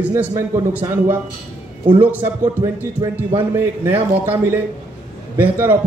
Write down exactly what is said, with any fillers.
businessman को नुकसान हुआ, उन लोग सबको ट्वेंटी ट्वेंटी वन में एक नया मौका मिले, बेहतर